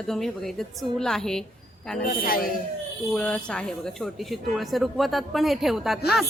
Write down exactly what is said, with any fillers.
तुम्ही बघा इथे चूल आहे, त्यानंतर तुळस आहे बघा, छोटीशी तुळस रुखवतात पण हे ठेवतात ना